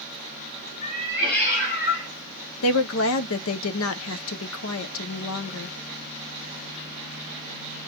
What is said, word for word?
They were glad that they did not have to be quiet any longer.